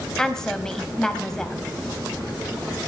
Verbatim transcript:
Answer me, mademoiselle.